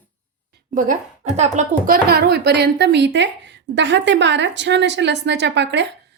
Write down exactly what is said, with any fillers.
बघा आता आपला कुकर गार होईपर्यंत मी इथे दहा ते बारा छान अशा लसणाच्या पाकळ्या